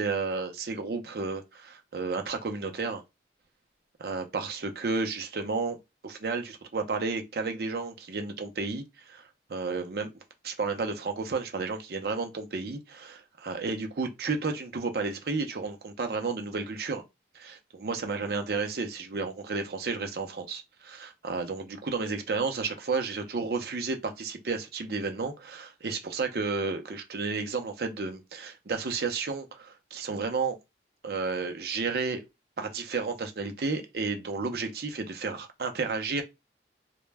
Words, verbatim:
heu, ces groupes, heu heu, intracommunautaires, heu, parce que justement, au final, tu te retrouves à parler qu'avec des gens qui viennent de ton pays, heu, même je parle même pas de francophones, je parle des gens qui viennent vraiment de ton pays, heu et du coup, tu toi, tu ne t'ouvres pas l'esprit et tu rencontres pas vraiment de nouvelles cultures. Donc moi, ça m'a jamais intéressé. Si je voulais rencontrer des Français, je restais en France. Heu, donc du coup, dans mes expériences, à chaque fois, j'ai toujours refusé de participer à ce type d'événement et c'est pour ça que que je te donnais l'exemple, en fait, de d'associations qui sont vraiment, heu, gérées par différentes nationalités et dont l'objectif est de faire interagir